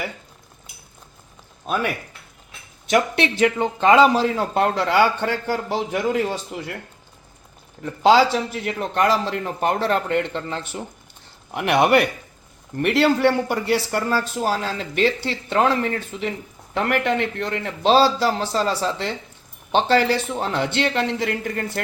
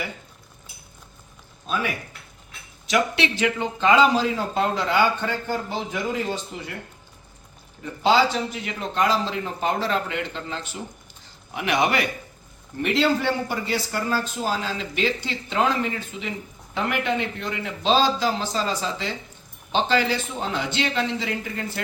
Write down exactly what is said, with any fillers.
અને ચપટીક જેટલો કાળા મરીનો પાવડર. આ ખરેખર બહુ જરૂરી વસ્તુ છે. એટલે પાંચ ચમચી જેટલો કાળા મરીનો પાવડર આપણે એડ કરી નાખશું. અને હવે મીડિયમ ફ્લેમ ઉપર ગેસ કરી નાખશું. અને આને બે થી ત્રણ મિનિટ સુધી ટમેટાની પ્યોરીને બધા મસાલા સાથે પકાઈ લેશું. અને હજી એક આની અંદર ઇન્ગ્રેડિયન્ટ